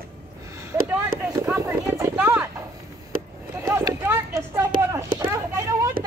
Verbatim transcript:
The darkness comprehends it not. Because the darkness don't want to shout, they don't want